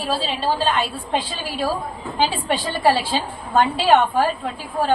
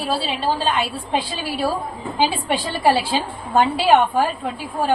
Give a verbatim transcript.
ఈ రోజు రెండు వందల ఐదు special video and special collection one day offer twenty four